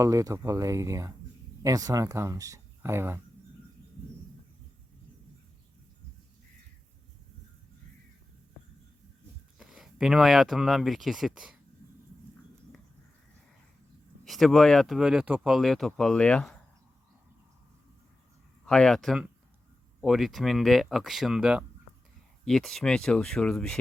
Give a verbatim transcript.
toparlaya toparlaya gidiyor. En sona kalmış hayvan. Benim hayatımdan bir kesit. İşte bu hayatı böyle toparlaya toparlaya hayatın o ritminde, akışında yetişmeye çalışıyoruz bir şey.